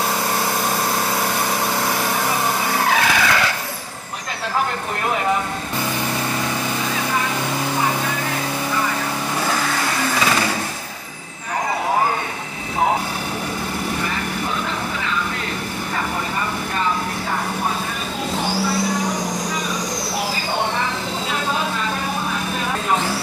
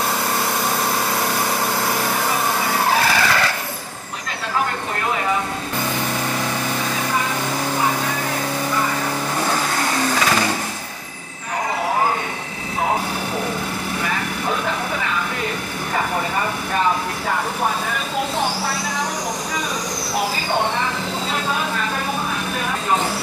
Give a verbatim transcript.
(no speech)